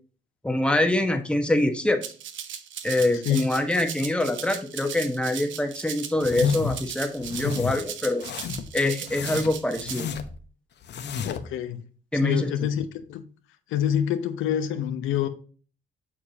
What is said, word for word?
como alguien a quien seguir, ¿cierto? Eh, sí. Como alguien a quien idolatrar, que creo que nadie está exento de eso, así sea con un Dios o algo, pero es, es algo parecido. Ok. ¿Qué me dices? Es decir, que tú, es decir, que tú crees en un Dios